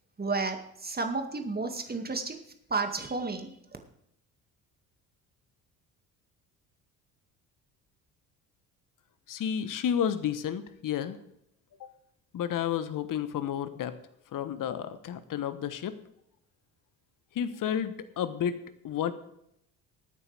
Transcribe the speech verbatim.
were some of the most interesting parts for me. See, she was decent, yeah, but I was hoping for more depth from the captain of the ship. He felt a bit what